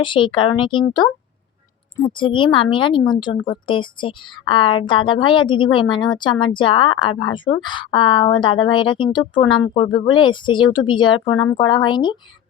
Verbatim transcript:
সেই কারণে কিন্তু হচ্ছে গিয়ে মামিরা নিমন্ত্রণ করতে এসছে। আর দাদা ভাই আর দিদি ভাই মানে হচ্ছে আমার যা আর ভাসুর দাদা ভাইরা কিন্তু প্রণাম করবে বলে এসছে, যেহেতু বিজয়ার প্রণাম করা হয়নি